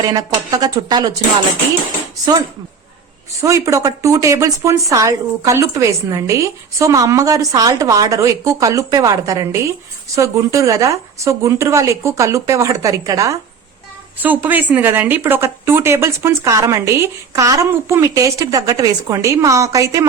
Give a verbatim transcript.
ఎవరైనా కొత్తగా చుట్టాలు వచ్చిన వాళ్ళకి. సో సో ఇప్పుడు ఒక టూ టేబుల్ స్పూన్ సాల్ట్ కల్లుప్పు వేసిందండి. సో మా అమ్మగారు సాల్ట్ వాడరు, ఎక్కువ కల్లుప్పే వాడతారండి. సో గుంటూరు కదా, సో గుంటూరు వాళ్ళు ఎక్కువ కల్లుప్పే వాడతారు ఇక్కడ. సో ఉప్పు వేసింది కదండి. ఇప్పుడు ఒక టూ టేబుల్ స్పూన్స్ కారం అండి. కారం ఉప్పు మీ టేస్ట్ కి తగ్గట్టు వేసుకోండి. మాకైతే